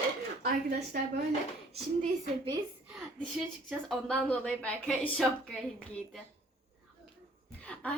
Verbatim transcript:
Arkadaşlar böyle. Şimdi ise biz dışarı çıkacağız. Ondan dolayı Berkay şapkayı giydi.